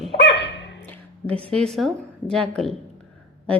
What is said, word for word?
This is a jackal. A